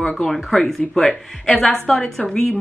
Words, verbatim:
are going crazy. But as I started to read